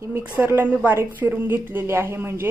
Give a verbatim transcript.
ही मिक्सरला मी बारीक फिरून घेतलेली आहे. म्हणजे